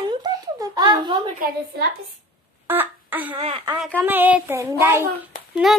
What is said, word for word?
Não tá tudo aqui. Ah, vamos brincar desse lápis? Ah, ah, ah, calma aí, Ethan. Me dá aí. Não.